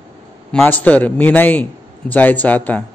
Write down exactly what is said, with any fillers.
मास्तर मी नाही जायचं आता.